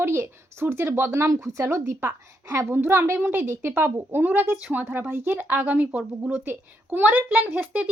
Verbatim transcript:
করিয়ে সূর্যের বদনাম ঘুচালো দীপা। হ্যাঁ বন্ধুরা, আমরা এমনটাই দেখতে পাবো অনুরাগের ছোঁয়া ধারাবাহিকের আগামী পর্বগুলোতে। কুমারের প্ল্যান ভেস্তে